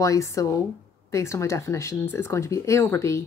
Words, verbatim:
Y so, based on my definitions, is going to be A over B